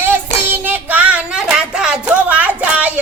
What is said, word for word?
બેસીને કાન રાધા જોવા જાય.